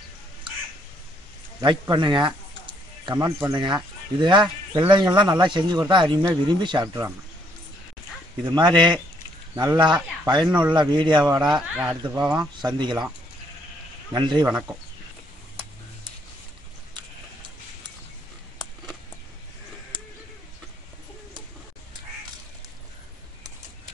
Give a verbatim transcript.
Like பண்ணுங்கள், comment பண்ணுங்கள். இது பிள்ளைங்கள்லாம் நல்லா செஞ்சு கொடுத்தா அருமையாக விரும்பி சாப்பிட்ருவாங்க. இது மாதிரி நல்லா பயனுள்ள வீடியோவோட அடுத்த பாகம் சந்திக்கலாம். நன்றி, வணக்கம்.